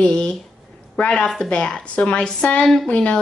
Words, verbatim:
right off the bat. So my son, we know